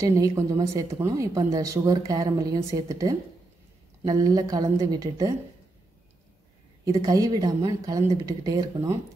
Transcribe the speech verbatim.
நெய் கொஞ்சமாக சேர்த்துக்கணும். இப்போ அந்த சுகர் கேரமலையும் சேர்த்துட்டு நல்லா கலந்து விட்டுட்டு இது கை விடாமல் கலந்து விட்டுக்கிட்டே இருக்கணும்.